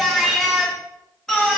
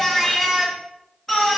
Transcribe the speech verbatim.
(no speech)